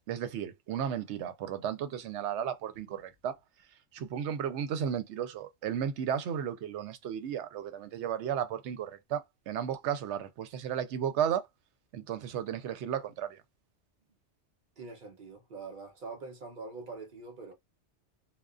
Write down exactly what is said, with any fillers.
Es decir, una mentira, por lo tanto te señalará la puerta incorrecta. Supón que en preguntas el mentiroso. Él mentirá sobre lo que el honesto diría, lo que también te llevaría a la puerta incorrecta. En ambos casos la respuesta será la equivocada, entonces solo tienes que elegir la contraria. Tiene sentido, la verdad. Estaba pensando algo parecido, pero